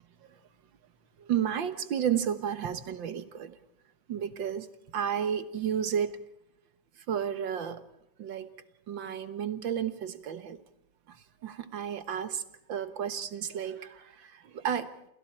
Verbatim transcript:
My experience so far has been very good because I use it for uh, like my mental and physical health. I ask uh, questions like I